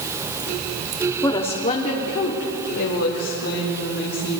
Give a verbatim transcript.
What a splendid coat, they will exclaim when they see